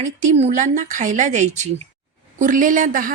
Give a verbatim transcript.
आणि ती मुलांना खायला द्यायची. उरलेल्या दहा